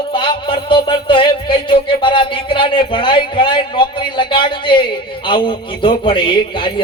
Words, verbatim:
બાપ મરતો મરતો એમ કહીજો કે મારા દીકરાને ભણાઈ ગણાઈ નોકરી લગાડજે આવું કીધો પણ એ કાર્ય